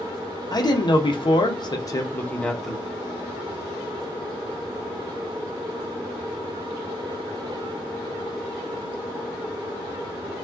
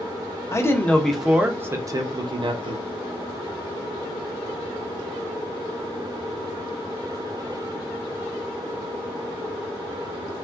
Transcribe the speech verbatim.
I didn't know before, said Tip, looking at the